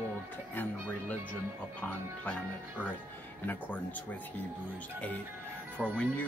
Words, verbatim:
to end religion upon planet Earth in accordance with Hebrews eight. For when you